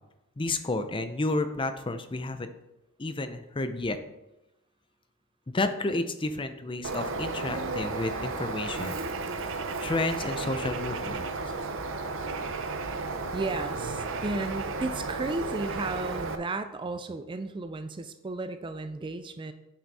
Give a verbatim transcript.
Discord and newer platforms we haven't even heard yet. That creates different ways of interacting with information, trends, and social movements. Yes, and it's crazy how that also influences political engagement.